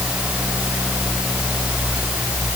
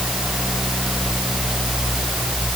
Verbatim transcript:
(no speech)